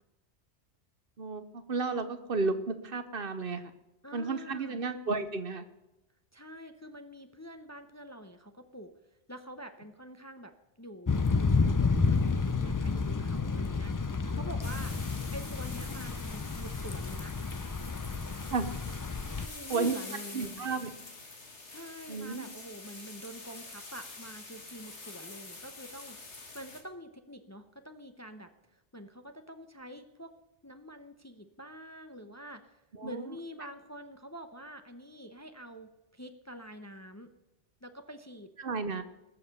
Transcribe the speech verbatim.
โอ้ พอคุณเล่าเราก็ขนลุกนึกภาพตามเลยอะค่ะ มันค่อนข้างที่จะเออ น่ากลัวจริง ๆ นะคะ ใช่ คือมันมีเพื่อน บ้านเพื่อนเรา อย่างเงี้ย เขาก็ปลูก แล้วเขาแบบเป็นค่อนข้างแบบอยู่ อยู่ชนบทหน่อย อยู่ไกลภูเขา อะไรเงี้ย เขาบอกว่าไอ้ตัวเนี้ยมากันหมดสวนเลยนะ ค่ะ โออืม ๊ย หลาย เห็นภาพเลย ใช่ อืมาแบบ โอ้ม โฮ เหมือน เหมือนโดนกองทัพอะ มาที ทีหมดสวนเลย ก็คือต้อง มันก็ต้องมีเทคนิคเนาะ ก็ต้องมีการแบบ เหมือนเขาก็จะต้องใช้พวกน้ำมันฉีดบ้าง หรือว่าอ๋อ เหมือนมีค่บะ างคนเขาบอกว่า อันนี้ให้เอาพริกละลายน้ำ แล้วก็ไปฉีด ละลายน้ำ